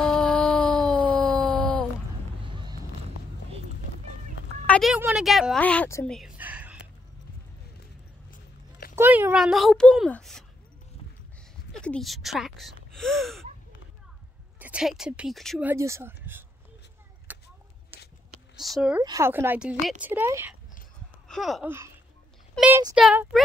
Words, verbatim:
Oh. I didn't want to get, I had to move. Going around the whole Bournemouth. Look at these tracks. Detective Pikachu at your service. Sir, how can I do it today? Huh. Mister